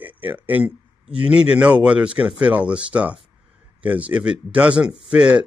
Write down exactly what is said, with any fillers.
and you need to know whether it's going to fit all this stuff, because if it doesn't fit